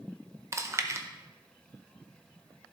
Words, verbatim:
(no speech)